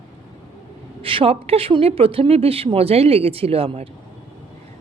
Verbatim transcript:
সবটা শুনে প্রথমে বেশ মজাই লেগেছিল আমার।